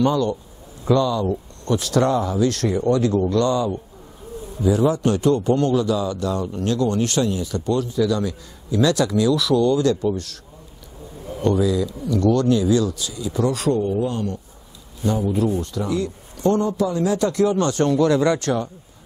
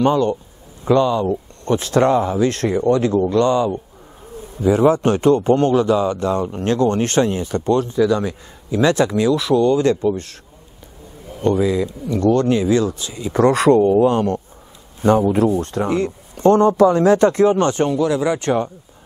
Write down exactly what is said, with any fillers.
malo glavu od straha više odigao glavu. Vjerovatno je to pomoglo da, da njegovo ništanje slepožnite, da mi i metak mi je ušao ovdje poviš ove gornje vilice i prošao ovamo na ovu drugu stranu. I on opali metak i odmah se on gore vraća